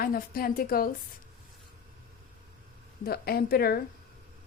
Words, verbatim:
Nine of Pentacles, the Emperor,